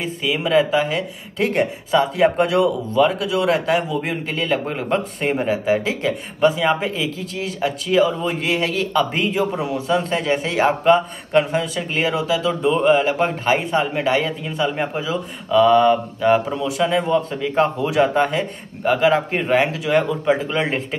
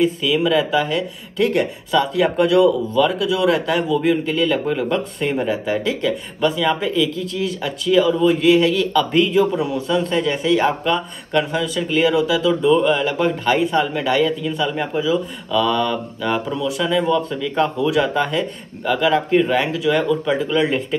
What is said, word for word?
Same रहता है, ठीक है। साथ ही आपका जो वर्क जो रहता है वो भी उनके लिए लगभग लगभग सेम रहता है, ठीक है। बस यहाँ पे एक ही चीज अच्छी है और वो ये है कि अभी जो प्रमोशंस है, जैसे ही आपका कन्फर्मेशन क्लियर होता है तो दो लगभग ढाई साल में ढाई या तीन साल में आपका जो प्रमोशन है वो आप सभी का हो जाता है, अगर आपकी रैंक जो है उस पर्टिकुलर डिस्ट्रिक्ट